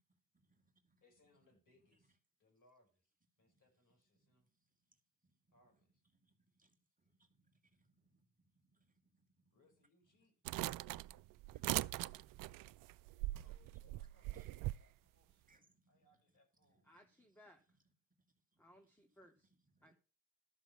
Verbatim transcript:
They sent him the biggest, the largest. Ben Stefanos just sent him harvest. Rissa, you cheat? I cheat back. I don't cheat first. I